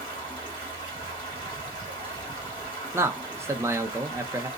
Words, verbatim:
Now, said my uncle, after ha